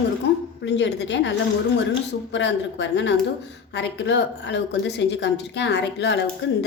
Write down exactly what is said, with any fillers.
இருக்கும். புளிஞ்சு எடுத்துகிட்டேன். நல்லா மொறு மொறுன்னு சூப்பராக இருந்திருக்கு பாருங்கள். நான் வந்து அரை கிலோ அளவுக்கு வந்து செஞ்சு காமிச்சிருக்கேன். அரை கிலோ அளவுக்கு இந்த